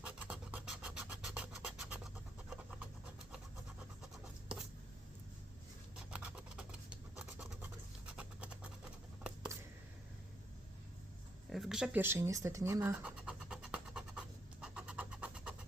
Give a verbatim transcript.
W grze pierwszej niestety nie ma